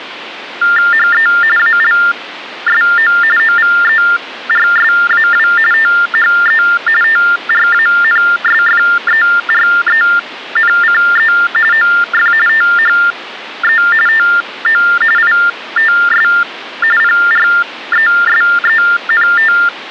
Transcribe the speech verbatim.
(no speech)